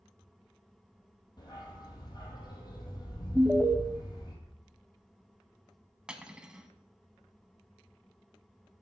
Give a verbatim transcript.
(no speech)